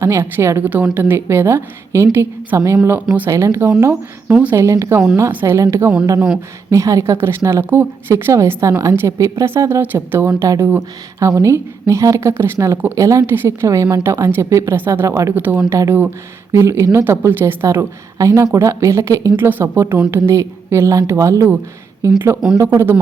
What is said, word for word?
అని అక్షయ్ అడుగుతూ ఉంటుంది. వేద, ఏంటి సమయంలో నువ్వు సైలెంట్గా ఉన్నావు? నువ్వు సైలెంట్గా ఉన్నా సైలెంట్గా ఉండను, నిహారిక కృష్ణలకు శిక్ష వేస్తాను అని చెప్పి ప్రసాదరావు చెప్తూ ఉంటాడు. అవుని, నిహారిక కృష్ణలకు ఎలాంటి శిక్ష వేయమంటావు అని చెప్పి ప్రసాదరావు అడుగుతూ ఉంటాడు. వీళ్ళు ఎన్నో తప్పులు చేస్తారు, అయినా కూడా వీళ్ళకే ఇంట్లో సపోర్ట్ ఉంటుంది. వీళ్ళలాంటి వాళ్ళు ఇంట్లో ఉండకూడదు